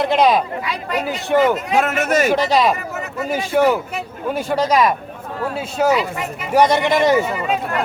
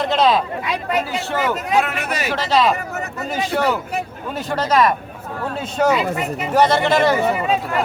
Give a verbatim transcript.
উনিশশো উনিশশো টাকা উনিশশো উনিশশো টাকা উনিশশো দুই হাজার টাকা